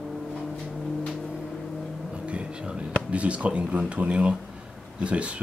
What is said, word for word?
Okay, this is called ingrown toning. This is